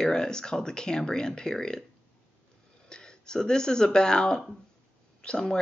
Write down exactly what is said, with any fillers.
era is called the Cambrian period. So this is about somewhere